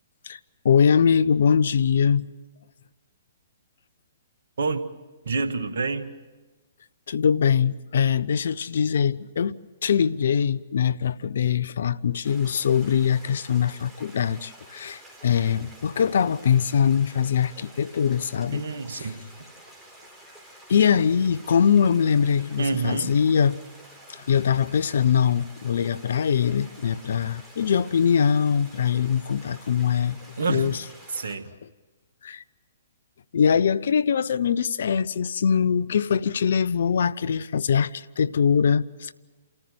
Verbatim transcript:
Oi, amigo, bom dia. Bom dia, tudo bem? Tudo bem? É, deixa eu te dizer, eu te liguei, né, para poder falar contigo sobre a questão da faculdade. É, porque eu estava pensando em fazer arquitetura, sabe? Hum, E aí, como eu me lembrei que você uhum, fazia, e eu estava pensando, não, vou ligar para ele, né, para pedir opinião, para ele me contar como é o curso. sei. E aí eu queria que você me dissesse, assim, o que foi que te levou a querer fazer arquitetura.